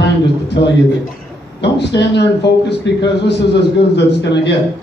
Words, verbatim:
Time just to tell you that don't stand there and focus, because this is as good as it's going to get.